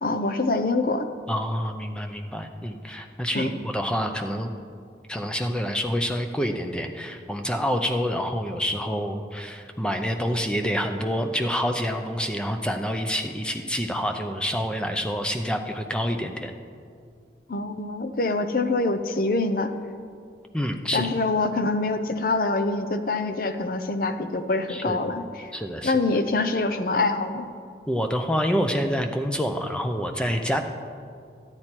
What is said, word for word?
啊，我是在英国。啊，明白明白，嗯，那去英国的话，可能可能相对来说会稍微贵一点点。我们在澳洲，然后有时候买那些东西也得很多，就好几样东西，然后攒到一起一起寄的话，就稍微来说性价比会高一点点。哦，对，我听说有集运的，嗯，是但是我可能没有其他的要运，就单于这可能性价比就不是很高是了。是的，是的。那你平时有什么爱好吗？我的话，因为我现在在工作嘛，然后我在家